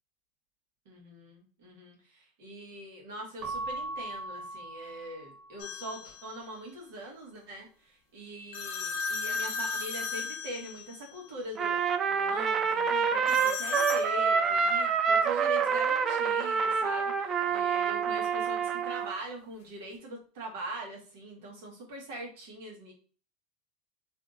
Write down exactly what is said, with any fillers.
Uhum, uhum. E, nossa, eu super entendo, assim, é, eu sou autônoma há muitos anos, né? E, e a minha família sempre teve muito essa cultura do, não, tem que, tem que ser C L T, tem que, todos os direitos garantidos, sabe? É, eu conheço pessoas que trabalham com o direito do trabalho, assim, então são super certinhas